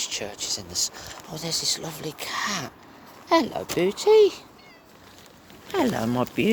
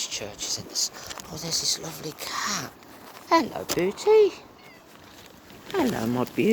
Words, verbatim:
church is in this. Oh, there's this lovely cat. Hello, Booty. Hello, my beauty.